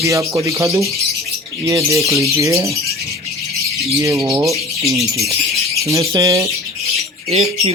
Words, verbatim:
ये आपको दिखा दूँ, ये देख लीजिए, ये वो तीन चीज़, इसमें से एक चीज़